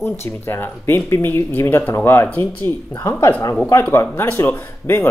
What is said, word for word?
うんちみたいな便秘気味だったのがいちにち何回ですかね、ごかいとか、何しろ便が